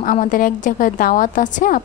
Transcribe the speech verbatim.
আমাদের এক জায়গায় দাওয়াত আছে।